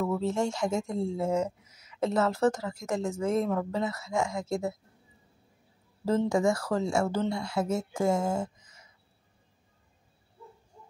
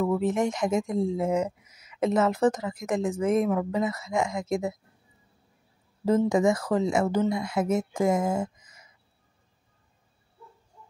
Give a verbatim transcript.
وبيلاقي الحاجات اللي على الفطرة كده اللي زي ما ربنا خلقها كده دون تدخل او دون حاجات